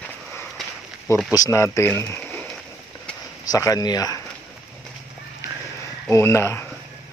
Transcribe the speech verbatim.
purpose natin sa kanya. Una,